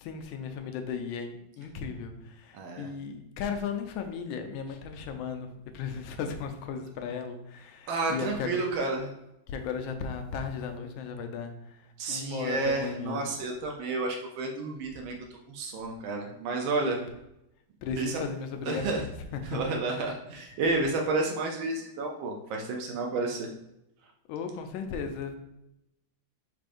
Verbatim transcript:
Sim, sim, minha família daí é incrível. É. E, cara, falando em família, minha mãe tá me chamando, eu preciso fazer umas coisas pra ela. Ah, tranquilo, cara. Que agora já tá tarde da noite, né? Já vai dar. Sim, é. Nossa, eu também. Eu acho que eu vou dormir também, que eu tô com sono, cara. Mas olha. Preciso fazer minhas obrigações. Olha. Ei, vê se aparece mais vezes então, pô. Faz tempo que você não aparecer. Oh, com certeza.